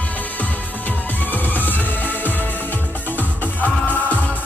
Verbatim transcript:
(no speech)